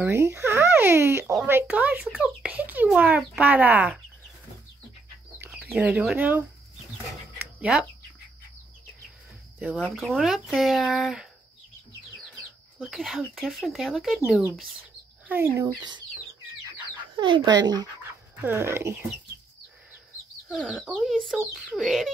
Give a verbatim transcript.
Hi! Oh my gosh, look how big you are, Bada. Are you gonna do it now? Yep. They love going up there. Look at how different they are. Look at Noobs. Hi, Noobs. Hi, bunny. Hi. Uh, oh, you're so pretty.